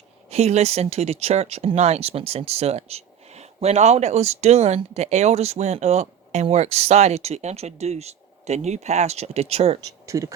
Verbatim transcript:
He listened to the church announcements and such. When all that was done, the elders went up and were excited to introduce the new pastor of the church to the